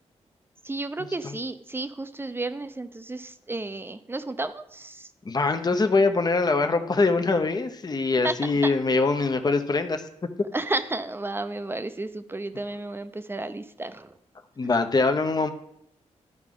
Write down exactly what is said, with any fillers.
Sí, yo creo que Justo. sí, sí, justo es viernes, entonces, eh, ¿nos juntamos? Va, entonces voy a poner a lavar ropa de una vez y así me llevo mis mejores prendas. Va, me parece súper, yo también me voy a empezar a listar. Va, te hablo, Memo.